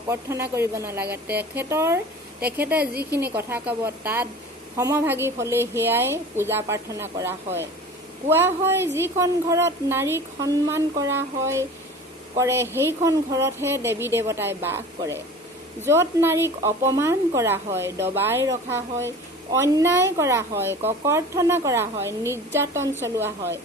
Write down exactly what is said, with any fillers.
প্ৰাৰ্থনা কৰিব নালাগে। তেখেতৰ তেখেতে যিখিনি কথা ক'ব তাত সমভাগী হ'লে সেয়াই পূজা প্ৰাৰ্থনা কৰা হয়। কোৱা হয় যিখন ঘৰত নাৰীক সন্মান কৰা হয় কৰে সেইখন ঘৰতহে দেৱী দেৱতাই বাস কৰে। য'ত নাৰীক অপমান কৰা হয়, দবাই ৰখা হয়, অন্যায় কৰা হয়, ককৰ্থনা কৰা হয়, নিৰ্যাতন চলোৱা হয়,